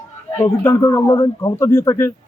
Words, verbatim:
তৌফিক দান করে আল্লাহ যেন ক্ষমতা দিয়ে থাকে।